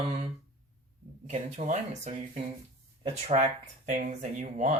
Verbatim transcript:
Um, get into alignment so you can attract things that you want.